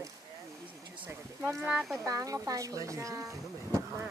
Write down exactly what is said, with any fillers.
Mamma, ko tango pa nila.